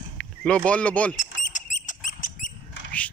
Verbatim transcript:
लो ball लो ball.